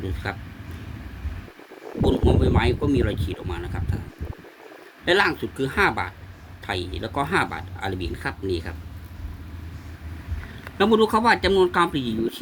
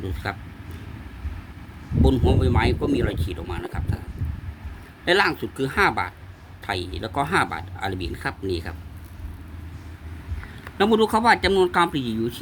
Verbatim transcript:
ดูครับบนหัวใบไม้ก็มีรอยขีดออกมานะครับท่านและล่างสุดคือห้าบาทไทยแล้วก็ห้าบาทอาราบิกครับนี่ครับเรามาดูครับว่าจำนวนการผลิตอยู่ที่